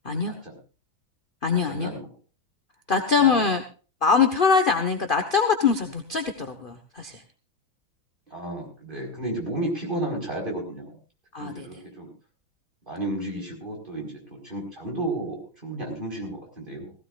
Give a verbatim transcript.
아니요. 아니요, 아니요. 낮잠을 마음이 편하지 않으니까 낮잠 같은 거 잘 못 자겠더라고요 사실. 아 네. 근데 이제 몸이 피곤하면 자야 되거든요. 특히 아 인제 그렇게 네네. 좀 많이 움직이시고 또 인제 또 지금 잠도 충분히 안 주무시는 것 같은데요.